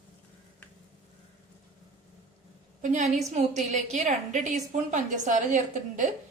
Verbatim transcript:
അപ്പൊ ഞാൻ ഈ സ്മൂത്തിയിലേക്ക് രണ്ട് ടീസ്പൂൺ പഞ്ചസാര ചേർത്തിട്ടുണ്ട്.